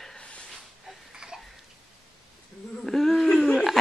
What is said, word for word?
Ooh,